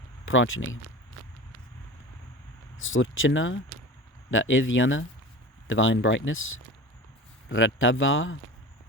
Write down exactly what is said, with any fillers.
progeny. Sluchana, Daivyana, divine brightness. Ratava,